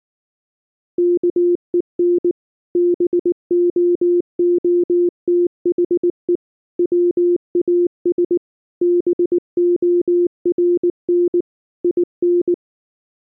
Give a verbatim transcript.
(no speech)